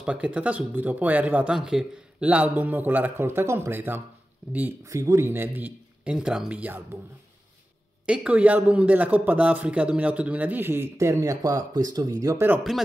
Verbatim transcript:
spacchettata subito. Poi è arrivato anche l'album con la raccolta completa di figurine di entrambi gli album. Ecco gli album della Coppa d'Africa duemilaotto duemiladieci, termina qua questo video, però prima